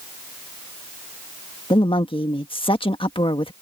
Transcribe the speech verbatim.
Then the monkey made such an uproar with